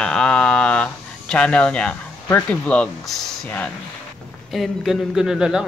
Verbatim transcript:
uh, channel niya, Perky Vlogs. Yan. And ganun-ganun na lang.